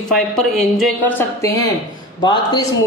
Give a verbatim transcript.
Five पर enjoy कर सकते हैं। बात करें इस